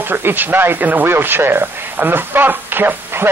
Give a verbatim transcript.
each night in the wheelchair, and the thought kept playing.